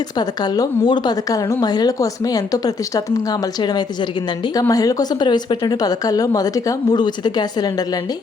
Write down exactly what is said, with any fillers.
పథకాల్లో మూడు పథకాలను మహిళల కోసమే ఎంతో ప్రతిష్టాత్మకంగా అమలు చేయడం అయితే జరిగిందండి. ఇక మహిళల కోసం ప్రవేశపెట్టిన పథకాల్లో మొదటిగా మూడు ఉచిత గ్యాస్ సిలిండర్లు అండి.